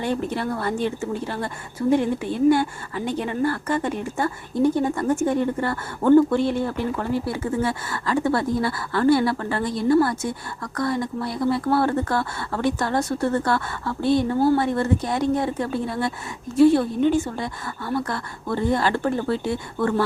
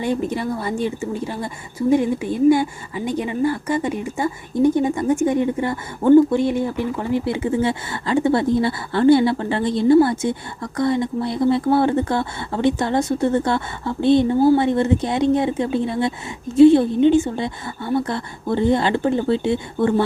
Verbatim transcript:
தலையை பிடிக்கிறாங்க, வாந்தி எடுத்து முடிக்கிறாங்க. சுந்தரி இருந்துட்டு என்ன அன்னைக்கு என்னன்னா அக்கா கறி எடுத்தா இன்றைக்கி என்ன தங்கச்சி கறி எடுக்கிறா, ஒன்றும் புரியலையே அப்படின்னு குழம்பி போயிருக்குதுங்க. அடுத்து பார்த்தீங்கன்னா அவனும் என்ன பண்ணுறாங்க, என்னமாச்சு அக்கா, எனக்கு மயக்க மயக்கமாக வருதுக்கா, அப்படியே தலை சுற்றுதுக்கா, அப்படியே என்னமோ மாதிரி வருது, கேரிங்காக இருக்குது அப்படிங்கிறாங்க. ஐயோ என்னடி சொல்கிற? ஆமாக்கா, ஒரு அடுப்படியில் போயிட்டு ஒரு